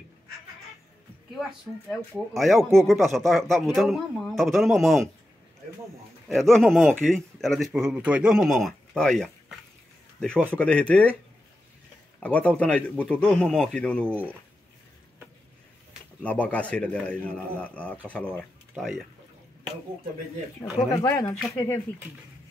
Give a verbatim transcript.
Que o assunto é o coco. Aí é o coco, pessoal. Tá, tá botando, é mamão. Tá botando mamão. É o mamão. É dois mamão aqui. Ela disse que botou aí dois mamão, ó. Tá aí, ó. Deixou o açúcar derreter. Agora tá botando aí, botou dois mamão aqui no, no na bagaceira dela aí, na, na, na, na caçalora. Tá aí, ó. É um coco também dentro. Não, coco agora não, deixa eu ferver um pouquinho.